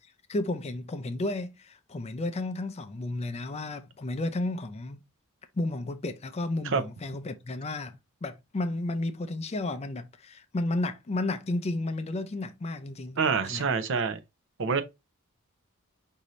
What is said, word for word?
คือผมเห็นผมเห็นด้วยผมเห็นด้วยทั้งทั้งสองมุมเลยนะว่าผมเห็นด้วยทั้งของมุมของคุณเป็ดแล้วก็มุมของแฟนครับคุณเป็ดเหมือนกันว่าแบบมันมันมี potential อ่ะมันแบบมันมันหนักมันหนักจริงๆมันเป็นตัวเลือกที่หนักมากจริงอ่าๆสำหรับใช่ใช่ผมว่า